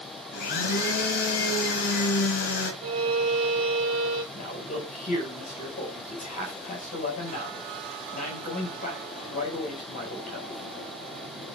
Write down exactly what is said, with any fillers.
Now look here, Mister Holmes. It's half past eleven now, and I'm going back right away to my hotel.